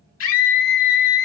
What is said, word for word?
(no speech)